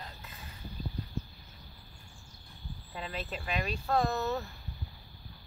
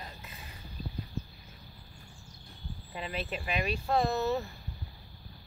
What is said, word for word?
Gonna make it very full.